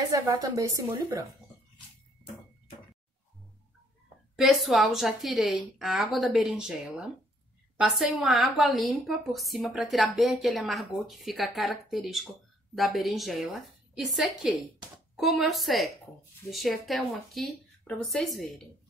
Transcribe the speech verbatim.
Reservar também esse molho branco. Pessoal, já tirei a água da berinjela. Passei uma água limpa por cima para tirar bem aquele amargor que fica característico da berinjela. E sequei. Como eu seco? Deixei até um aqui para vocês verem.